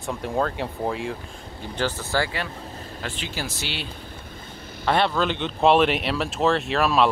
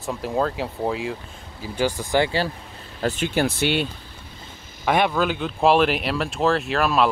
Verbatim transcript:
something working for you. Give me just a second. As you can see, I have really good quality inventory here on my